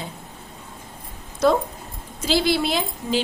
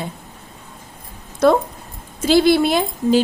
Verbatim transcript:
तो त्रिविमीय